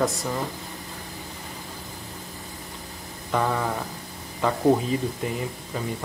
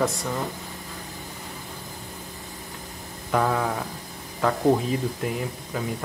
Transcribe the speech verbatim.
Tá, tá corrido o tempo, para mim tá